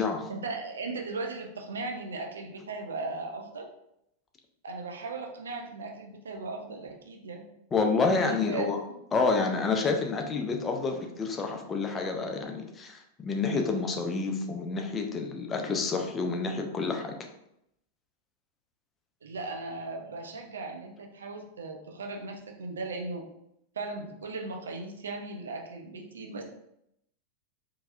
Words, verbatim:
آه. أنت أنت دلوقتي اللي بتقنعني إن أكل البيت هيبقى أفضل؟ أنا باحاول أقنعك إن أكل البيت هيبقى أفضل أكيد يعني، والله بس يعني هو آه، يعني أنا شايف إن أكل البيت أفضل بكتير صراحة في كل حاجة بقى يعني، من ناحية المصاريف ومن ناحية الأكل الصحي ومن ناحية كل حاجة. لأ أنا باشجّع إن أنت تحاول ت تخرّج نَفْسك من ده، لإنه فعلًا بكل المقاييس يعني الأكل البيتي بس